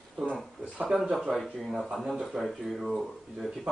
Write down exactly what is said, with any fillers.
또는 그 사변적 좌익주의나 반면적 좌익주의로 이제 비판